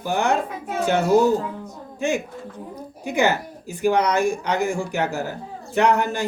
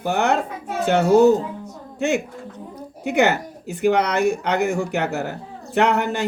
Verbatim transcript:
पर चढ़ो। ठीक ठीक है। इसके बाद आगे आगे देखो क्या कर रहा है, चाह नहीं